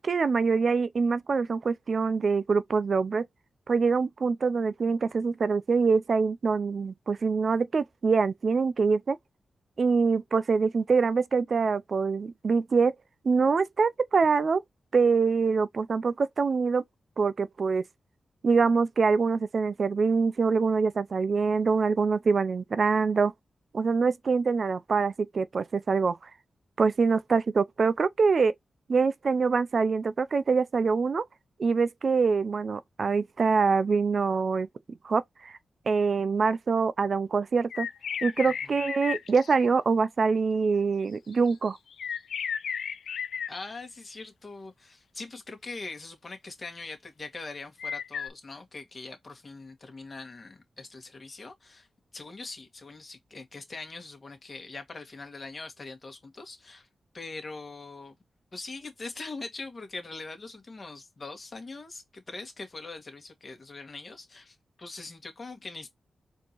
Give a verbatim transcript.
Sí, la mayoría, y, y más cuando son cuestión de grupos de hombres, pues llega un punto donde tienen que hacer su servicio y es ahí donde, pues si no de que quieran, tienen que irse y pues se desintegran. Ves que ahorita pues B T S no está separado, pero pues tampoco está unido porque pues digamos que algunos están en servicio, algunos ya están saliendo, algunos iban entrando, o sea, no es que entren a la par, así que pues es algo pues sí nostálgico, pero creo que ya este año van saliendo, creo que ahorita ya salió uno y ves que, bueno, ahorita vino el hip hop en marzo a dar un concierto y creo que ya salió o va a salir Junko. Ah, sí es cierto. Sí, pues creo que se supone que este año ya, te- ya quedarían fuera todos, ¿no? Que, que ya por fin terminan este el servicio. Según yo sí, según yo sí, que, que este año se supone que ya para el final del año estarían todos juntos. Pero, pues sí, está hecho porque en realidad los últimos dos años, que tres, que fue lo del servicio que estuvieron ellos, pues se sintió como que ni